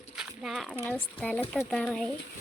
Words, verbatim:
ഞങ്ങൾ സ്ഥലത്തെത്താറായി.